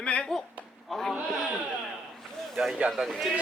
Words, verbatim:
어? 아, 야 이게 안 닿네.